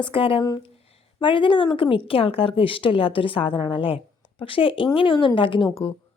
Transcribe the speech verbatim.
നമസ്കാരം. വഴുതന നമുക്ക് മിക്ക ആൾക്കാർക്കും ഇഷ്ടമില്ലാത്തൊരു സാധനമാണല്ലേ. പക്ഷേ ഇങ്ങനെയൊന്നും ഉണ്ടാക്കി നോക്കൂ.